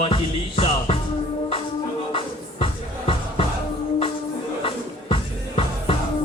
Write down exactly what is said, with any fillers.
wakilisha